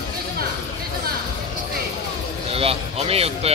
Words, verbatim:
Hyvä. Omi juttuja.